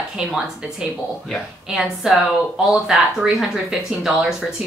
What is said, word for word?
came onto the table. Yeah. And so all of that three hundred fifteen dollars for two